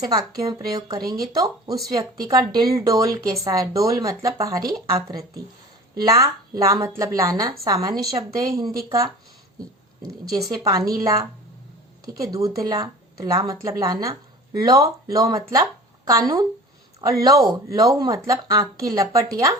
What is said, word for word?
से वाक्य में प्रयोग करेंगे तो उस व्यक्ति का दिल डोल कैसा है। डोल मतलब बाहरी आकृति। ला, ला मतलब लाना, सामान्य शब्द है हिंदी का, जैसे पानी ला, ठीक है, दूध ला, तो ला मतलब लाना। लो, लो मतलब कानून, और लो, लो मतलब आंख की लपट या